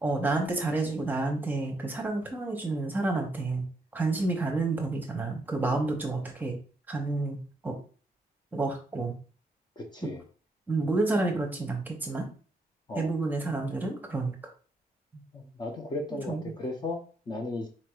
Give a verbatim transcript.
어, 나한테 잘해주고 나한테 그 사랑을 표현해주는 사람한테 관심이 가는 법이잖아. 그 마음도 좀 어떻게 가는 거, 거 같고. 그치. 음, 모든 사람이 그렇진 않겠지만 어, 대부분의 사람들은 그러니까. 나도 그랬던 것 같아. 좀, 그래서 나는 이